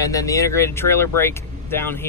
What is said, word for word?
and then the integrated trailer brake down here.